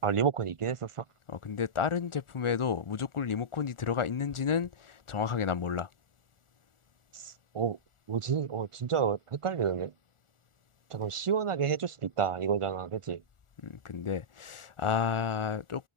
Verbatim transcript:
아, 리모컨이 있긴 했었어? 어, 근데 다른 제품에도 무조건 리모컨이 들어가 있는지는 정확하게 난 몰라. 어, 뭐지? 어, 진짜 헷갈리네. 잠깐 시원하게 해줄 수도 있다. 이거잖아. 그치? 음, 근데, 아,